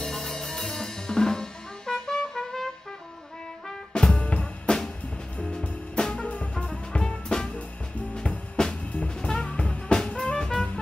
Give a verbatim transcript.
(no speech)